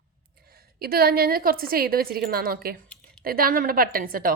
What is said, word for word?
ഇത് ഞാൻ കുറച്ച് ചെയ്ത് വെച്ചിരിക്കുന്നതാണ്. ഓക്കെ, ഇതാണ് നമ്മുടെ ബട്ടൺസ് കേട്ടോ.